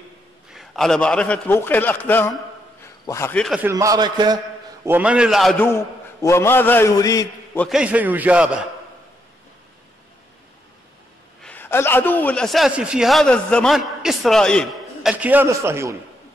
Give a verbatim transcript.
على معرفة موقع الأقدام وحقيقة المعركة ومن العدو وماذا يريد وكيف يجابه. العدو الأساسي في هذا الزمان إسرائيل، الكيان الصهيوني.